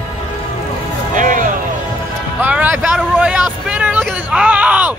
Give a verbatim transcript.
There we go. All right, Battle Royale spinner. Look at this. Oh!